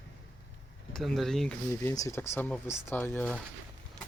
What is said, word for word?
Ten ring mniej więcej tak samo wystaje